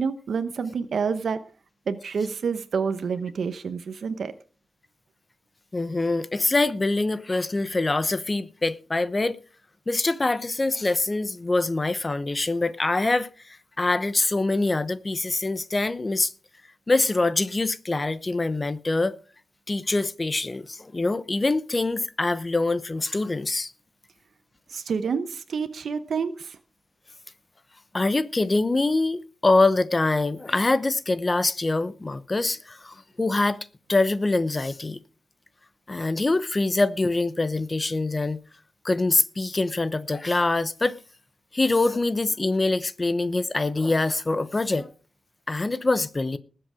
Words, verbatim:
know, learn something else that addresses those limitations, isn't it? Mhm. It's like building a personal philosophy bit by bit. mister Patterson's lessons was my foundation, but I have added so many other pieces since then. Miss Miss Rodriguez's clarity, my mentor, teacher's patience, you know, even things I've learned from students. Students teach you things? Are you kidding me? All the time. I had this kid last year, Marcus, who had terrible anxiety. And he would freeze up during presentations and couldn't speak in front of the class. But he wrote me this email explaining his ideas for a project, and it was brilliant.